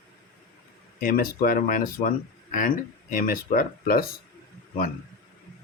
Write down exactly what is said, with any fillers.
m square minus one and m square plus one.